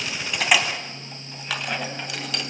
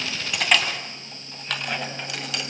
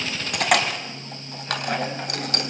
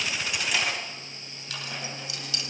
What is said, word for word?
(no speech)